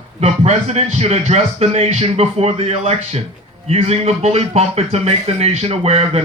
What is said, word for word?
The president should address the nation before the election, using the bully pulpit to make the nation aware of the